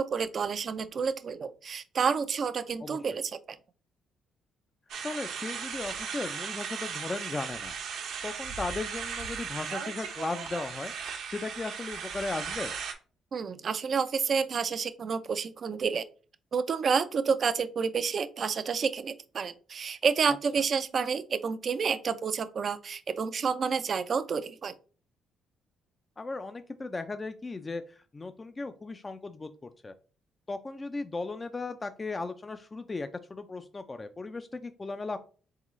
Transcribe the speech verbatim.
করে দলের সামনে তুলে ধরলেও তার উৎসাহটা কিন্তু বেড়ে অবশ্যই। যাবে। তাহলে কেউ যদি অফিসের মূল ভাষাটা ধরেন জানে না, তখন তাদের জন্য যদি ভাষা শেখার ক্লাস দেওয়া হয়, সেটা কি আসলে উপকারে আসবে? হুম, আসলে অফিসে ভাষা শেখানোর প্রশিক্ষণ দিলে নতুনরা দ্রুত কাজের পরিবেশে ভাষাটা শিখে নিতে পারেন। এতে আচ্ছা। আত্মবিশ্বাস বাড়ে এবং টিমে একটা বোঝাপড়া এবং সম্মানের জায়গাও তৈরি হয়। আবার অনেক ক্ষেত্রে দেখা যায় কি যে নতুন কেউ খুবই সংকোচ বোধ করছে। তখন যদি দলনেতা তাকে আলোচনার শুরুতেই একটা ছোট প্রশ্ন করে, পরিবেশটা কি খোলামেলা